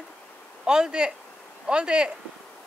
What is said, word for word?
all the all the